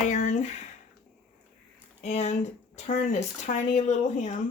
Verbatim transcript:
iron and turn this tiny little hem